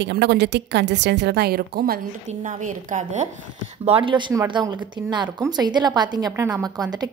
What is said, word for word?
அப்படின்னா கொஞ்சம் திக் கன்சிஸ்டன்சியில் தான் இருக்கும். அது வந்துட்டு தின்னாகவே இருக்காது. பாடி லோஷன் மட்டும் தான் உங்களுக்கு தின்னாக இருக்கும். ஸோ இதில் பார்த்திங்க அப்படின்னா நமக்கு வந்துட்டு